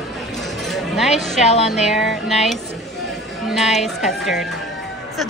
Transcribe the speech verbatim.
Nice shell on there. Nice, nice custard. So